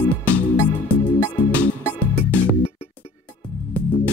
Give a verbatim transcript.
(no speech)